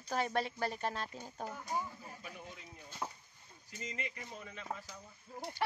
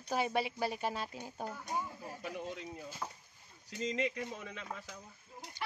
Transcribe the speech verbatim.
Ito ay balik-balikan natin ito. Panoorin nyo. Si Nini, kayo mauna na masawa.